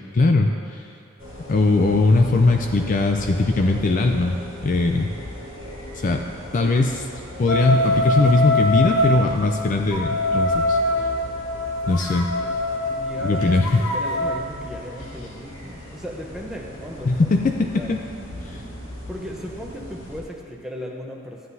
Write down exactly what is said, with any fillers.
Claro. O, o una forma de explicar científicamente el alma. Eh, o sea, tal vez podría aplicarse lo mismo que en vida, pero a más grande rasgos. No sé. Ya, ¿qué opinas? Explicar el alma, yo creo que ya haríamos lo mismo. O sea, depende de cuándo, ¿no? O sea, porque supongo que tú puedes explicar el alma a una persona.